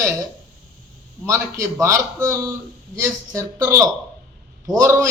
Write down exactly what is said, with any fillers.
మనకి భారతదేశ చరిత్రలో పూర్వం